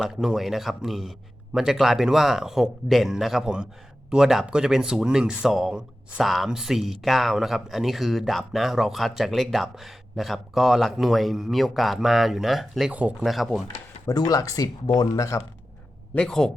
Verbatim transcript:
หลักหน่วยนะครับนี่มันจะกลายเป็นว่าหกเด่นนะครับผมตัวดับก็จะเป็นศูนย์ หนึ่ง สอง สาม สี่ เก้านะครับอันนี้คือดับนะเราคัดจากเลขดับนะครับก็หลักหน่วยมีโอกาสมาอยู่นะเลขหกนะครับผมมาดูหลักสิบบนนะครับเลขหก